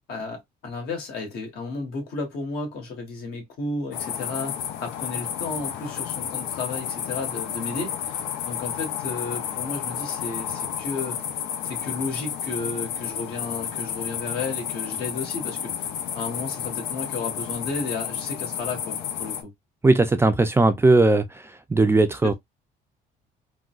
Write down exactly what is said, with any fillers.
À à l'inverse, elle a été un moment beaucoup là pour moi quand je révisais mes cours et cetera. Elle prenait le temps en plus sur son temps de travail et cetera de de m'aider. Donc en fait, heu, pour moi je me dis c'est c'est que c'est que logique que que je reviens que je reviens vers elle et que je l'aide aussi parce qu'à un moment, ça sera peut-être moi qui aura besoin d'aide et ah je sais qu'elle sera là quoi, pour le coup. Oui, tu as cette impression un peu, heu, de lui être